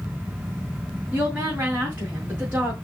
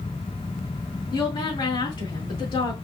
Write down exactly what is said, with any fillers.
The old man ran after him, but the dog